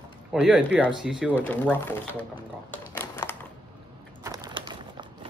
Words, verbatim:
我以為都有少少嗰種 ruffles 嘅感覺。